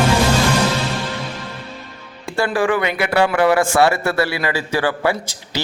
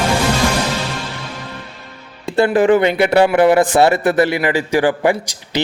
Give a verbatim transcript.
ತೀತಂಡೂರು ವೆಂಕಟರಾಮರವರ ಸಾರಥ್ಯದಲ್ಲಿ ನಡೆಯುತ್ತಿರುವ punch T